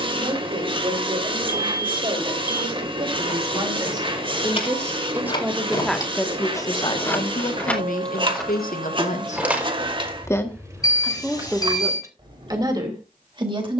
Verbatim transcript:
Motivation was the unseen skill that keeps people in these markets. Is this in spite of the fact that food society and the economy is facing up against? Then, as most overlooked, another, and yet another